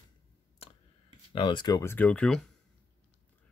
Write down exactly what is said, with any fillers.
Now let's go with Goku.